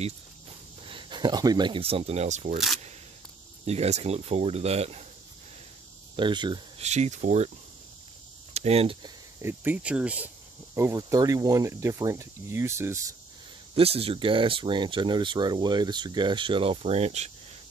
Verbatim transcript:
I'll be making something else for it. You guys can look forward to that. There's your sheath for it. And it features over thirty-one different uses. This is your gas wrench. I noticed right away, this is your gas shutoff wrench.